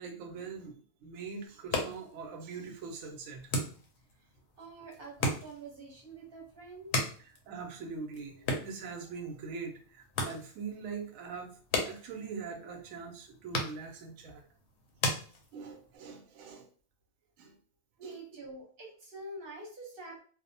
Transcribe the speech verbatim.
like a well-made croissant or a beautiful sunset. Or a good conversation with a friend. Absolutely. This has been great. I feel like I've actually had a chance to relax and chat. Me too. It's uh, nice to step